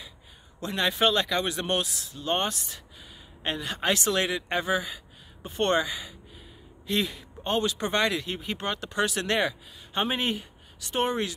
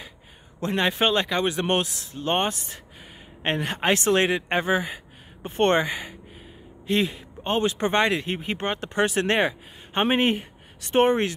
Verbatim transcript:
when I felt like I was the most lost and isolated ever before, he always provided. He, he brought the person there. How many stories